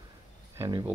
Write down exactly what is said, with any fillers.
and we will